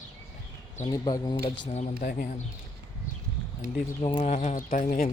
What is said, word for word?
Panibagong lodge na naman tayo ngayon. Nandito nung uh, tayo ngayon